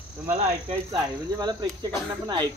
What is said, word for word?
तर मला ऐकायचं आहे, म्हणजे मला प्रेक्षकांना पण ऐक